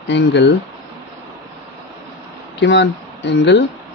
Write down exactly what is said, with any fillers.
angle, come on, angle